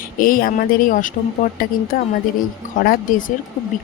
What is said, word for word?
এই আমাদের এই অষ্টম পহরটা কিন্তু আমাদের এই খরার দেশের খুব